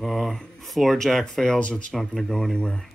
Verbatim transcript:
Uh, floor jack fails, it's not going to go anywhere.